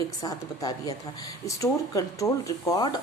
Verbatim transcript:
एक साथ बता दिया था। Store control record